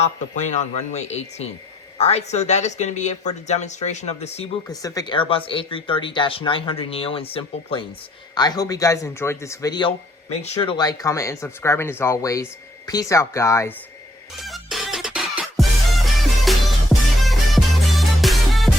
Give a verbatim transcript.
Off the plane on runway eighteen. Alright, so that is going to be it for the demonstration of the Cebu Pacific Airbus A three thirty dash nine hundred neo in simple planes. I hope you guys enjoyed this video. Make sure to like, comment, and subscribe, and as always, peace out, guys.